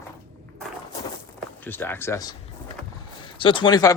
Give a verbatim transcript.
just access. So twenty-five